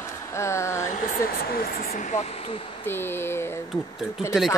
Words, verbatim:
Uh, in queste escursi un po' tutte, tutte, tutte, tutte le, le